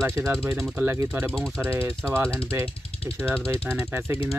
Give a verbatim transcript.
शहजाद भाई के मुतल्लक ही थोड़े बहुत सारे सवाल हैं पे शहजाद भाई पैने पैसे गिने